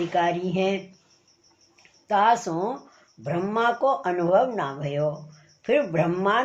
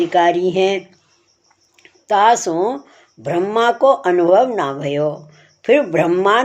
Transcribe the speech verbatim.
अधिकारी हैं। तासों ब्रह्मा को अनुभव ना भयो। फिर ब्रह्मा